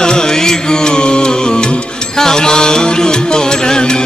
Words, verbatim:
গো আমার পরাণ